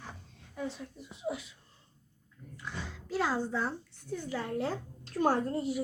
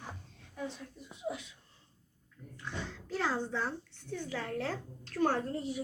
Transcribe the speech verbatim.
Evet arkadaşlar. Birazdan sizlerle Cuma günü gideceğiz.